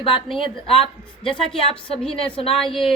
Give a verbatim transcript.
बात नहीं है। आप जैसा कि आप सभी ने सुना, ये